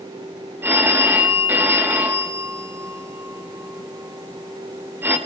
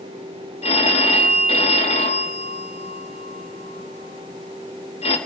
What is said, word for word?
(no speech)